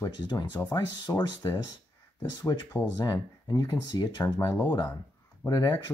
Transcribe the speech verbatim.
switch is doing. So if I source this, this switch pulls in, and you can see it turns my load on. What it actually